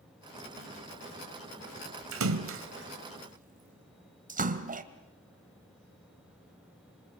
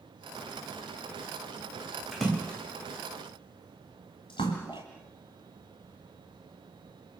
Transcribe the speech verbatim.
(no speech)